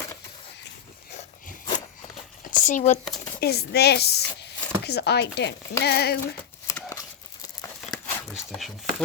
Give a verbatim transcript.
Let's see what is this, because I don't know. PlayStation four.